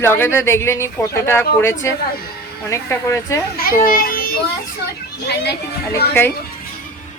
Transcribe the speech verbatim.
ব্লগে তো দেখলেনি কতটা করেছে, অনেকটা করেছে, তো অনেকটাই